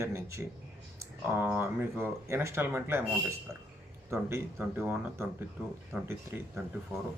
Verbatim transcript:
నుంచి మీకు ఇన్స్టాల్మెంట్లో అమౌంట్ ఇస్తారు. Twenty twenty one twenty two twenty three twenty four